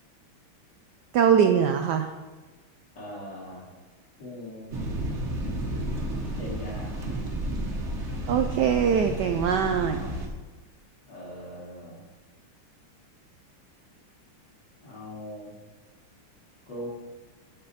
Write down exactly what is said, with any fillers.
เกาหลีเหนือค่ะเอ่อกุ้งเทียนยางโอเคเก่งมากเอ่อเอากรุ๊ป